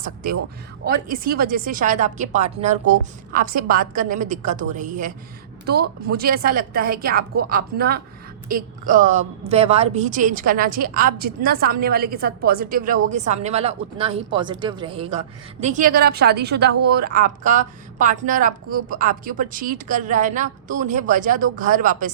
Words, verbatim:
सकते हो और इसी वजह से शायद आपके पार्टनर को आपसे बात करने में दिक्कत हो रही है। तो मुझे ऐसा लगता है कि आपको अपना एक व्यवहार भी चेंज करना चाहिए। आप जितना सामने वाले के साथ पॉजिटिव रहोगे, सामने वाला उतना ही पॉजिटिव रहेगा। देखिए, अगर आप शादीशुदा हो और आपका पार्टनर आपको आपके ऊपर चीट कर रहा है ना, तो उन्हें वजह दो, घर वापस